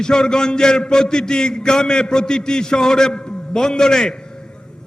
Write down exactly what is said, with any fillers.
কিশোরগঞ্জের প্রতিটি গ্রামে, প্রতিটি শহরে, বন্দরে